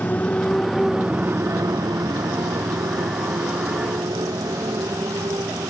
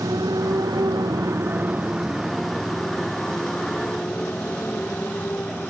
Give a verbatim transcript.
(no speech)